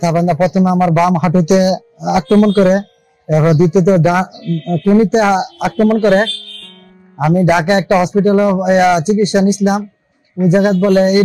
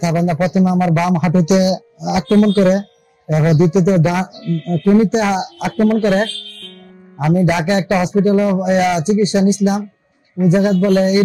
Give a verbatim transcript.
তারপর প্রথমে আমার বাম হাঁটুতে আক্রমণ করে, এরপর দ্বিতীয়ত টুনিতে আক্রমণ করে। আমি ঢাকা একটা হসপিটালে চিকিৎসা নিছিলাম, ওই জায়গায় বলে